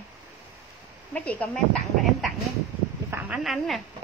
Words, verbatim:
Mấy chị comment tặng rồi em tặng nha. Chị Phạm Ánh Ánh nè.